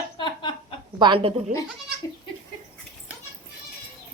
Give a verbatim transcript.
भांड धरून